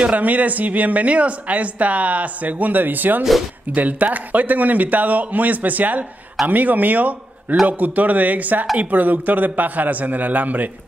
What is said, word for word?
Ramírez y bienvenidos a esta segunda edición del Tag. Hoy tengo un invitado muy especial, amigo mío, locutor de Exa y productor de Pájaras en el Alambre.